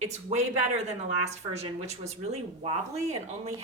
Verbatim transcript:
it's way better than the last version, which was really wobbly and only